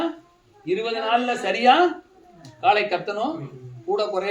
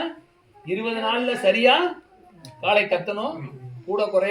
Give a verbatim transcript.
இருபது நாள்ல சரியா காலை கத்தணும், கூட குறை